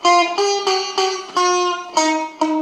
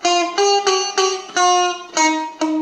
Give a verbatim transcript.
(no speech)